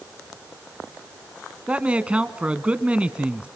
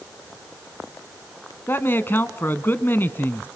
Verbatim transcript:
That may account for a good many things.